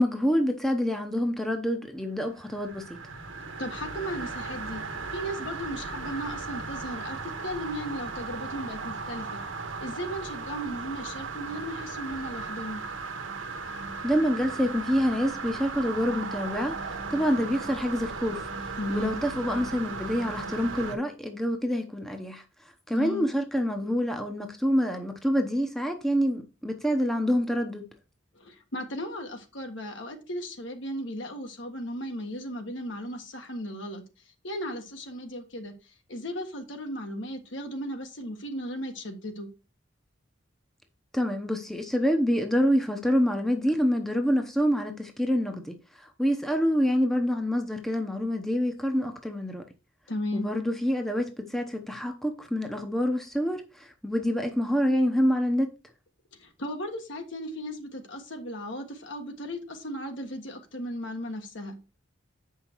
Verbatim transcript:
مجهول بتساعد اللي عندهم تردد يبدأوا بخطوات بسيطة. طب حتى مع النصيحات دي في ناس برضه مش حابة إنها أصلا تظهر أو تتكلم يعني لو تجربتهم بقت مختلفة، إزاي بقى نشجعهم إن هما يشاركوا من غير ما يحسوا إن هما لوحدهم؟ لما الجلسة يكون فيها ناس بيشاركوا تجارب متنوعة طبعا ده بيكسر حاجز الخوف، ولو مم. اتفقوا بقى مثلا من البداية على احترام كل رأي الجو كده هيكون أريح. كمان اه المشاركة المجهولة أو المكتومة المكتوبة دي ساعات يعني بتساعد اللي عندهم تردد. مع تنوع الأفكار بقى أوقات كده الشباب يعني بيلاقوا صعوبة إن هما يميزوا ما بين المعلومة الصح من الغلط، يعني على السوشيال ميديا وكده، إزاي بقى يفلتروا المعلومات وياخدوا منها بس المفيد من غير ما يتشددوا؟ تمام بصي الشباب بيقدروا يفلتروا المعلومات دي لما يدربوا نفسهم على التفكير النقدي، ويسألوا يعني برضه عن مصدر كده المعلومة دي ويقارنوا أكتر من رأي. تمام. وبرضه في أدوات بتساعد في التحقق من الأخبار والصور، ودي بقت مهارة يعني مهمة على النت. هو برضه ساعات يعني في ناس بتتأثر بالعواطف أو بطريقة أصلا عرض الفيديو أكتر من المعلومة نفسها.